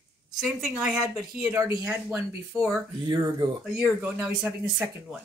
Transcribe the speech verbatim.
Same thing I had, but he had already had one before. A year ago. A year ago. Now he's having a second one.